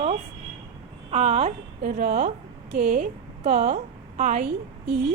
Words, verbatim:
of R, R, K, K, I, E